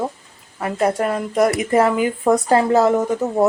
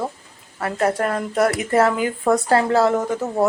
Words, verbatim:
आणि त्याच्यानंतर इथे आम्ही फर्स्ट टाइमला आलो होतो तो वॉच